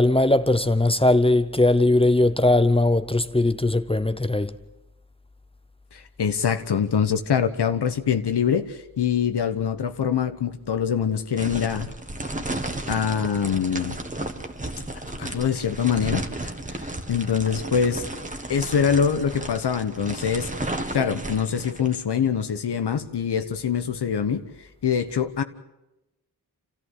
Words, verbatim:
El alma de la persona sale y queda libre y otra alma o otro espíritu se puede meter ahí. Exacto, entonces claro, queda un recipiente libre y de alguna otra forma como que todos los demonios quieren ir a, a, mm, a tocarlo de cierta manera. Entonces pues eso era lo, lo que pasaba. Entonces claro, no sé si fue un sueño, no sé si demás, y esto sí me sucedió a mí. Y de hecho